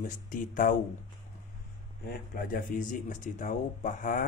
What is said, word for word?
mesti tahu. Eh, pelajar fizik mesti tahu, faham